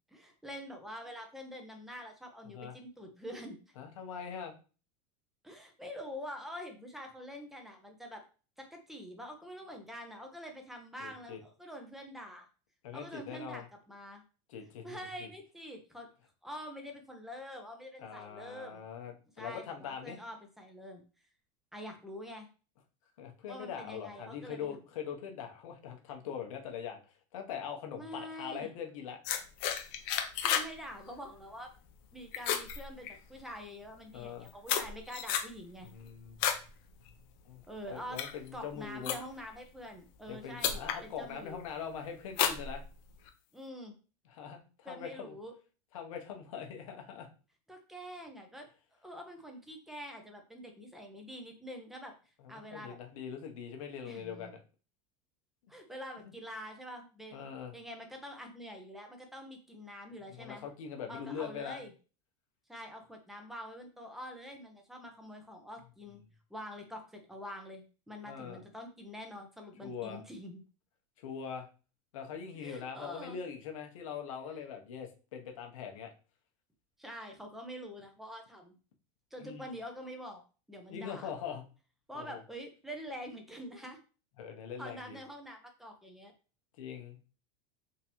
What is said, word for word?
เล่นแบบว่าเวลาเพื่อนเดินนำหน้าแล้วชอบเอานิ้วไปจิ้มตูดเพื่อนฮะทำไมครับ ไม่รู้อ่ะอ้อเห็นผู้ชายเขาเล่นกันอ่ะมันจะแบบจักระจีบ้าอ้อก็ไม่รู้เหมือนกันนะอ้อก็เลยไปทำบ้างแล้วก็โดนเพื่อนด่าอ้อก็โดนเพื่อนด่ากลับมาจีจีไม่ไม่จีดเขาอ้อไม่ได้เป็นคนเริ่มอ้อไม่ได้เป็นสายเริ่มใช่ก็ทำตามเพื่อนอ้อเป็นสายเริ่มอ่ะอยากรู้ไงเพื่อนไม่ด่าเอาหรอกถามจริงเคยโดนเคยโดนเพื่อนด่าเพราะว่าทำตัวแบบนี้แต่ละอย่างตั้งแต่เอาขนมปาดเท้าแล้วให้เพื่อนกินละเพื่อนไม่ด่าก็บอกแล้วว่ามีการมีเพื่อนเป็นแบบผู้ชายเยอะๆมันดีอย่างเงี้ยเพราะผู้ชายไม่กล้าด่าผู้หญิงไงเออเอากรอกน้ำในห้องน้ำให้เพื่อนเออใช่เอากรอกน้ำในห้องน้ำเรามาให้เพื่อนกินนะอืมเพื่อนไม่รู้ทำไปทำไมก็แกล้งอ่ะก็เออเป็นคนขี้แกล้งอาจจะแบบเป็นเด็กนิสัยไม่ดีนิดนึงก็แบบเอาเวลาดีรู้สึกดีใช่ไหมเรียนโรงเรียนเดียวกันอ่ะเวลาแบบกีฬาใช่ป่ะเบนยังไงมันก็ต้องอัดเหนื่อยอยู่แล้วมันก็ต้องมีกินน้ำอยู่แล้วใช่ไหมเขากินกันแบบไม่รู้เรื่องเลยใช่เอาขวดน้ำวางไว้บนโต๊ะอ้อเลยมันจะชอบมาขโมยของอ้อกินวางเลยกรอกเสร็จเอาวางเลยมันมาถึงมันจะต้องกินแน่นอนสรุปมันกินจริงชัวร์แล้วเขายิ่งหิวนะเขาก็ไม่เลือกอีกใช่ไหมที่เราเราก็เลยแบบ yes เป็นไปตามแผนเงี้ยใช่เขาก็ไม่รู้นะเพราะอ้อทำจนทุกวันนี้อ้อก็ไม่บอกเดี๋ยวมันด่าเพราะแบบเฮ้ยเล่นแรงเหมือนกันนะเออเล่นแรงพอน้ำในห้องน้ำมากรอกอย่างเงี้ยจริง